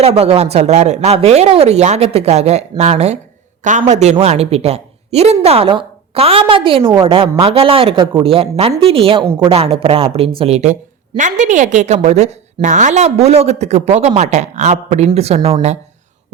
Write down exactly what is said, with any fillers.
பகவான் சொல்கிறாரு, நான் வேற ஒரு யாகத்துக்காக நான் காமதேனுவை அனுப்பிட்டேன். இருந்தாலும் காமதேனுவோட மகளாக இருக்கக்கூடிய நந்தினியை உன் கூட அனுப்புகிறேன் அப்படின்னு சொல்லிட்டு நந்தினியை கேட்கும்போது நாலாம் பூலோகத்துக்கு போக மாட்டேன் அப்படின்னு சொன்ன உடனே